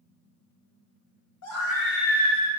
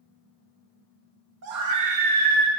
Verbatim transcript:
(no speech)